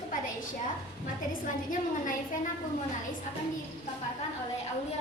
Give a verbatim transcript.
Kepada Isya, materi selanjutnya mengenai vena pulmonalis akan dipaparkan oleh Aulia